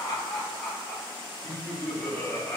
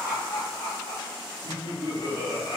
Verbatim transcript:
(no speech)